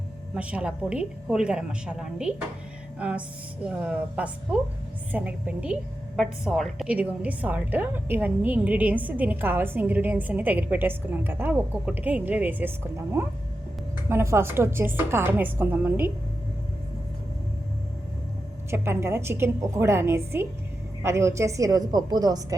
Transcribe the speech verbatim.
మసాలా పొడి, హోల్ గరం మసాలా అండి, పసుపు, శనగపిండి, బట్ సాల్ట్, ఇదిగోండి సాల్ట్. ఇవన్నీ ఇంగ్రీడియంట్స్, దీనికి కావాల్సిన ఇంగ్రీడియంట్స్ అన్ని దగ్గర పెట్టేసుకున్నాం కదా, ఒక్కొక్కటిగా ఇందులో వేసేసుకుందాము. మనం ఫస్ట్ వచ్చేసి కారం వేసుకుందామండి. చెప్పాను కదా చికెన్ పకోడా అనేసి, అది వచ్చేసి ఈరోజు పప్పు దోసకాయ